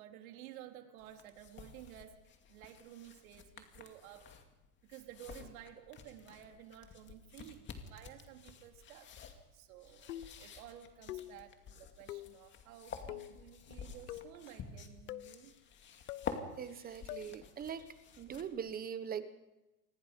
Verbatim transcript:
to release all the cords that are holding us. Like Rumi says, we grow up because the door is wide open. Why are we not roaming freely? Why are some people stuck? So it all comes back to the question of how do you feel your soul, my dear human being? Exactly. And like, do you believe like